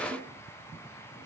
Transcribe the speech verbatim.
(no speech)